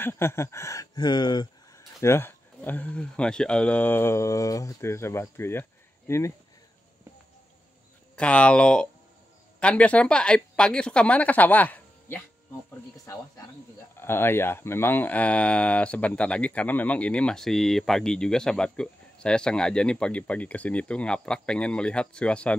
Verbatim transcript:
Ya, Masya Allah, tuh sahabatku ya. Ini kalau kan biasanya Pak pagi suka mana ke sawah? Ya, mau pergi ke sawah sekarang juga. Uh, ya, memang uh, sebentar lagi karena memang ini masih pagi juga sahabatku. Saya sengaja nih pagi-pagi kesini tuh ngaprak pengen melihat suasana